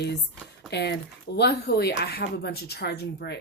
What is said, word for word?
And luckily I have a bunch of charging bricks.